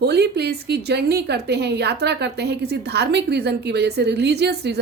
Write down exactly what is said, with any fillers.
holy place की journey करते हैं, यात्रा करते हैं किसी धार्मिक रीज़न की वजह से, रिलीजियस रीज़न